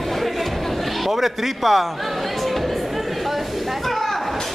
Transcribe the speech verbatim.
Pobre tripa.